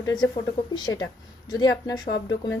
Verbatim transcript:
যে ফটোকপি সেটা। যদি আপনার সব ডকুমেন্টস